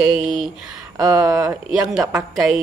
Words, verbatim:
uh, yang nggak pakai